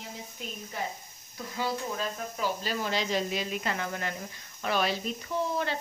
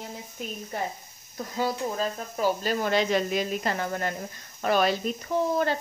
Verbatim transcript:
में स्टील का है तो थोड़ा सा प्रॉब्लम हो रहा है जल्दी जल्दी खाना बनाने में, और ऑयल भी थोड़ा